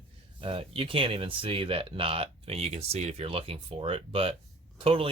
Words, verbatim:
Uh, you can't even see that knot. I mean, you can see it if you're looking for it, but totally